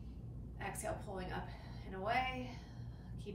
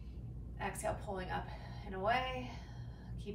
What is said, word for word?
Exhale, pulling up and away.